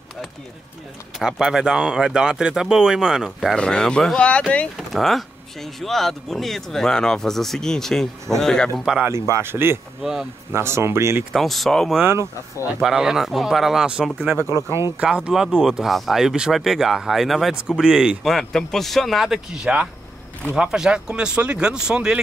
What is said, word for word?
Aqui. Rapaz, vai dar, um, vai dar uma treta boa, hein, mano? Caramba. Enjoado, hein? Hã? Achei enjoado, bonito, velho. Mano, ó, fazer o seguinte, hein? Vamos ah. pegar, vamos parar ali embaixo ali? Vamos. Na vamos. sombrinha ali que tá um sol, mano. Tá foda. Vamos parar, lá é na, vamos parar lá na sombra que nós vai colocar um carro do lado do outro, Rafa. Aí o bicho vai pegar, aí nós vai descobrir aí. Mano, estamos posicionados aqui já. E o Rafa já começou ligando o som dele.